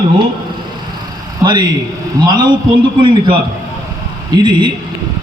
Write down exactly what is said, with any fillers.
మరి మనం పొందుకునింది కాదు, ఇది